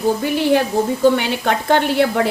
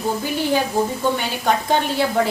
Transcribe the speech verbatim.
गोभी ली है, गोभी को मैंने कट कर लिया बड़े